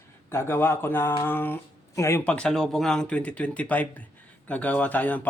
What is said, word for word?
Gagawa ako ng ngayong pagsalubong ng twenty twenty-five. Gagawa tayo ng